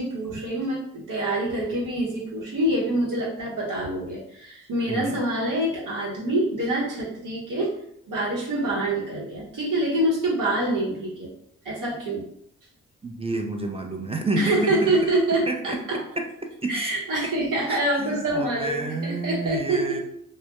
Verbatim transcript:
पूछ रही हूँ, मैं तैयारी करके भी इजी पूछ रही हूँ, ये भी मुझे लगता है बता लोगे। मेरा हम्म। सवाल है, एक आदमी बिना छतरी के बारिश में बाहर निकल गया, ठीक है, लेकिन उसके बाल नहीं भीगे, ऐसा क्यों? ये मुझे मालूम है। अरे यार, आपको सब अबे, मालूम है। ये